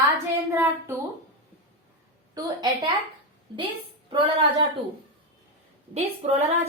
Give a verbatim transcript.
Rajendra two to attack this Prolaraja two. This Prolaraja